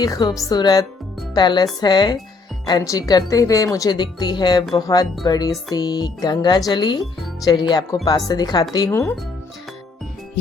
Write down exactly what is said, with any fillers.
खूबसूरत पैलेस है। एंट्री करते हुए मुझे दिखती है बहुत बड़ी सी गंगा जली। चलिए आपको पास से दिखाती हूँ।